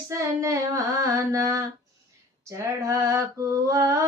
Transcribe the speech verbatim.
सनवाना चढ़ा कुआ